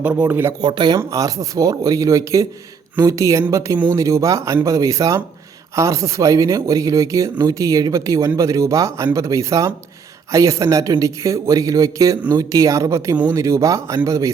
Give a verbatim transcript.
Rubber board വില Kottayam R S S four ഒരു കിലോയ്ക്ക് നൂറ്റി എൺപത്തി മൂന്ന് രൂപ അൻപത് പൈസ. ആർ എസ് എസ് ഫൈവിന് ഒരു കിലോയ്ക്ക് നൂറ്റി എഴുപത്തി ഒൻപത് രൂപ അൻപത് പൈസ. ഐ എസ് എൻ ആ ട്വൻറ്റിക്ക് ഒരു കിലോയ്ക്ക് നൂറ്റി അറുപത്തി മൂന്ന് രൂപ അൻപത് പൈസ.